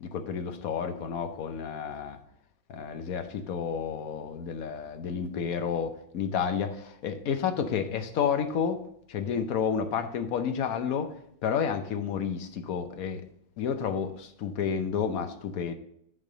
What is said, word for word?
di quel periodo storico, no? Con eh, l'esercito del, dell'impero in Italia, e, e il fatto che è storico, c'è dentro una parte un po' di giallo, però è anche umoristico, e io lo trovo stupendo, ma stupendo.